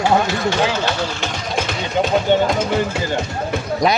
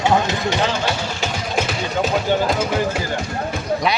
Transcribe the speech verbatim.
Lah